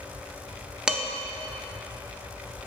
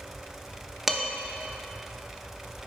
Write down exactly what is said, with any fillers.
(no speech)